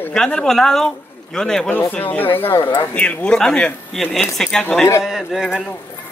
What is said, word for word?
Gana el volado, yo le devuelvo su dinero. Y el burro también. Y él se queda con él. Déjalo.